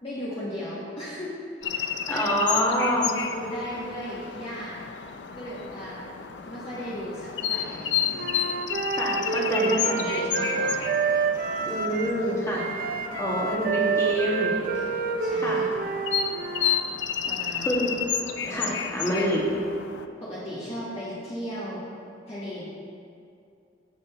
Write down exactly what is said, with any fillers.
ไม่ดูคนเดียวอ๋อดูได้ด้วยญาติก็เลยว่าไม่ค่อยได้ดูสักเท่าไหร่ค่ะเข้าใจเข้าใจอืมค่ะอ๋อเป็นเกมค่ะคือค่ะถามมาอีกปกติชอบไปเที่ยวทะเล